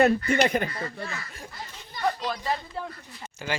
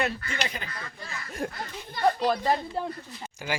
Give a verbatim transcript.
તો ગાઈસ